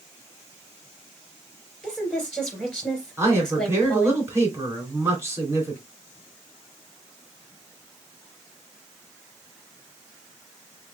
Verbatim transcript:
Isn't this just richness? I have prepared a little paper of much significance.